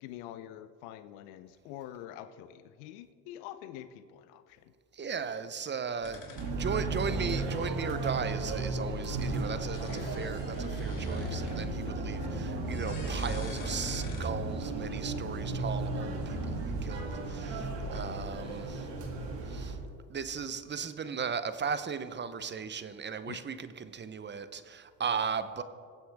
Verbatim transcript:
give me all your fine linens, or I'll kill you. He he often gave people an option. Yeah, it's uh, join join me join me or die is is always, you know, that's a that's a fair that's a fair choice. And then he would leave, you know, piles of skulls many stories tall of all the people he killed. Um, this is this has been a, a fascinating conversation, and I wish we could continue it. Uh, but